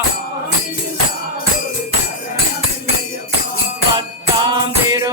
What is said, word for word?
பத்தாம் திரு